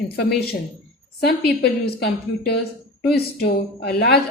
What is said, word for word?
information. Some people use computers to store a large